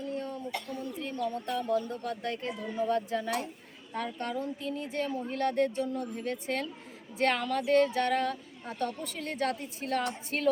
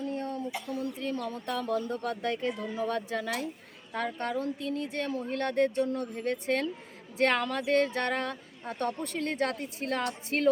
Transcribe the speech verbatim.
মুখ্যমন্ত্রী মমতা বন্দ্যোপাধ্যায়কে ধন্যবাদ জানাই। তার কারণ তিনি যে মহিলাদের জন্য ভেবেছেন যে আমাদের যারা তপশিলি জাতি ছিল ছিল